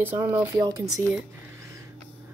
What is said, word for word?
I don't know if y'all can see it.